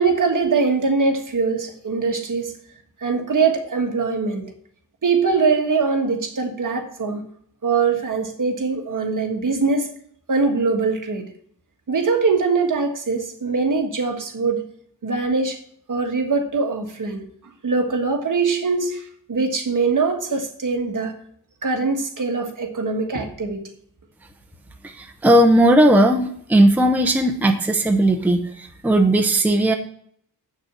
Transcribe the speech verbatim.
Ironically, the internet fuels industries and create employment. People rely on digital platform or fascinating online business and global trade. Without internet access, many jobs would vanish or revert to offline local operations, which may not sustain the current scale of economic activity. Uh, moreover, information accessibility would be severe